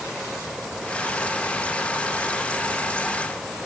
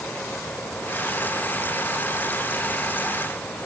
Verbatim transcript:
(no speech)